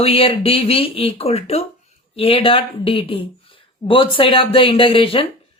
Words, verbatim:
Here dv equal to a dot dt. Both side of the integration